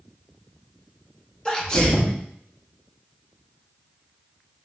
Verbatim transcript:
(no speech)